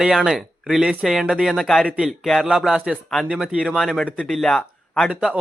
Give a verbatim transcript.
ാണ് റിലീസ് ചെയ്യേണ്ടത് എന്ന കാര്യത്തിൽ കേരള ബ്ലാസ്റ്റേഴ്സ് അന്തിമ തീരുമാനമെടുത്തിട്ടില്ല. അടുത്ത